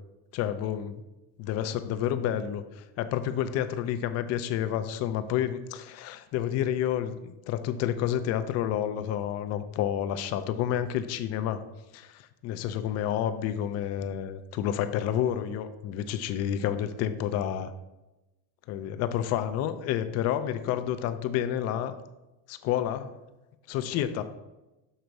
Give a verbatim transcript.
Cioè, boh, deve essere davvero bello. È proprio quel teatro lì che a me piaceva, insomma, poi devo dire io tra tutte le cose teatro l'ho l'ho- l'ho un po' lasciato, come anche il cinema, nel senso come hobby, come tu lo fai per lavoro, io invece ci dedicavo del tempo da, come dire, da profano, e però mi ricordo tanto bene la scuola, Societa.